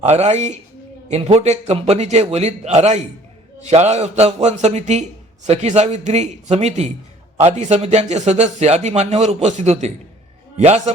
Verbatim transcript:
आराई infotech कंपनीचे वलीद आराई, शाळा व्यवस्थापन समिती, सखी सावित्री समिती आदी समित्यांचे सदस्य आदी मान्यवर उपस्थित होते. या